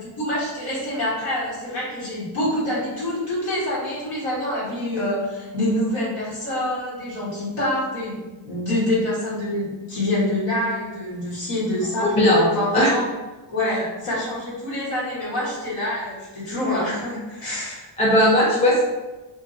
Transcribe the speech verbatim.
Du coup, moi, j'étais restée, mais après, c'est vrai que j'ai beaucoup d'amis. Tout, toutes les années, tous les années, on avait eu euh, des nouvelles personnes, des gens qui partent, des, des, des personnes de, qui viennent de là, de, de ci et de ça. Oh, bien. Enfin, ouais, ça changeait tous les années, mais moi, j'étais là, j'étais toujours là. Ah bah, moi, tu vois,